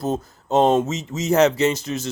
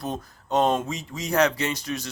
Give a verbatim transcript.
people. Um, we we have gangsters